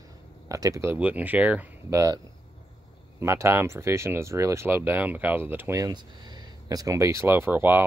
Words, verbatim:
I typically wouldn't share, but my time for fishing is really slowed down because of the twins. It's going to be slow for a while.